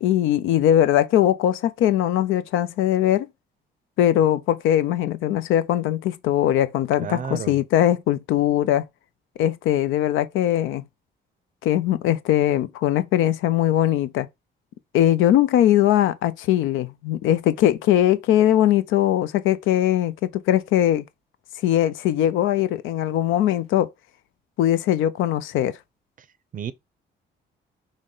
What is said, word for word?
Y, y de verdad que hubo cosas que no nos dio chance de ver, pero porque imagínate una ciudad con tanta historia, con tantas Claro. cositas, esculturas, este, de verdad que, que es mu- este, fue una experiencia muy bonita. Eh, yo nunca he ido a, a Chile. Este, ¿qué, qué, qué de bonito? O sea, ¿qué, qué, qué tú crees que si, eh, si llego a ir en algún momento pudiese yo conocer?